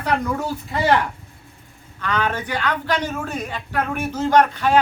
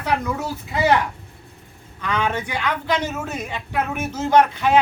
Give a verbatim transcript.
noodles খায়া আর যে আফগানি রুটি একটা রুটি দুইবার খায়া